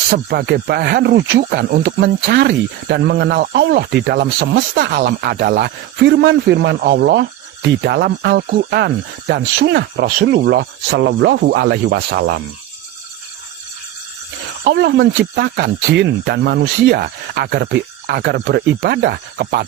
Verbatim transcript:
sebagai bahan rujukan untuk mencari dan mengenal Allah di dalam semesta alam adalah firman-firman Allah di dalam Al-Quran dan sunnah Rasulullah Shallallahu Alaihi Wasallam. Allah menciptakan jin dan manusia agar, agar beribadah kepada